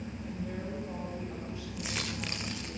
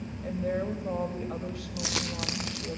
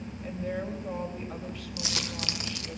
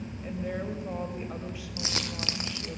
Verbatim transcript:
And there was all the other smoking on the ship.